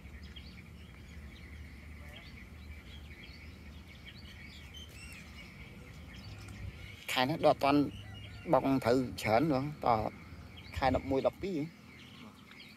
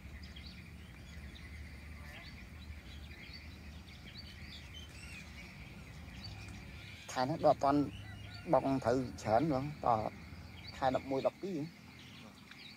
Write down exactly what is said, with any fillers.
khai nó đọt toàn bọc thử chén nữa tỏ khai đập mùi đập tí